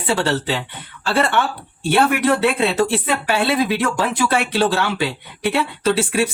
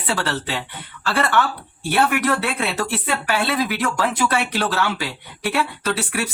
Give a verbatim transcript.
कैसे बदलते हैं। अगर आप यह वीडियो देख रहे हैं तो इससे पहले भी वीडियो बन चुका है किलोग्राम पे, ठीक है, तो डिस्क्रिप्शन